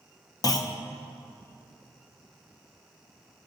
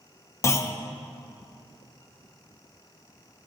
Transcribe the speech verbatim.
(no speech)